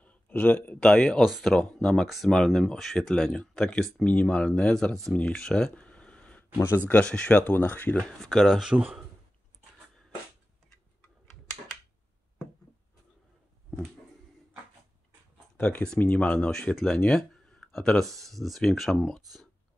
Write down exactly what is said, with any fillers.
że daje ostro na maksymalnym oświetleniu. Tak jest minimalne, zaraz zmniejszę. Może zgaszę światło na chwilę w garażu. Tak jest minimalne oświetlenie, a teraz zwiększam moc.